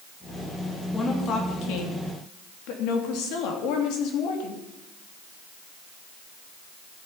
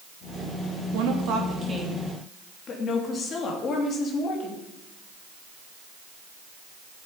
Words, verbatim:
One o'clock came, but no Priscilla or Missus Morgan.